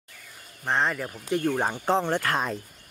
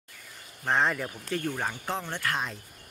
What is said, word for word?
มาเดี๋ยวผมจะอยู่หลังกล้องแล้วถ่าย